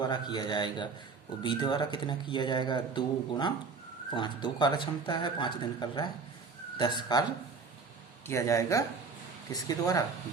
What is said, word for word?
द्वारा किया जाएगा। वो बी द्वारा कितना किया जाएगा, दो गुणा पाँच, दो कार्य क्षमता है, पाँच दिन कर रहा है, दस कार्य किया जाएगा किसके द्वारा,